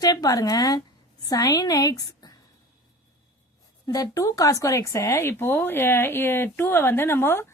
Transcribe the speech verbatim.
step பாருங்க, sin x இந்த two cos square x இப்போ டூவை வந்து நம்ம